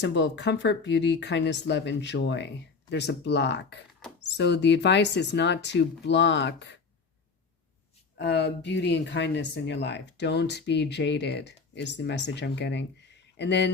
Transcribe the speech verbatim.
symbol of comfort, beauty, kindness, love, and joy. There's a block. So the advice is not to block uh, beauty and kindness in your life. Don't be jaded is the message I'm getting. And then